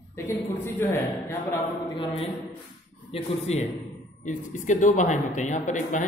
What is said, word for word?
लेकिन कुर्सी जो है यहाँ पर आप लोग को दिखा रहा हूँ, ये कुर्सी है, इस, इसके दो बाहें होते हैं। यहाँ पर एक बाहें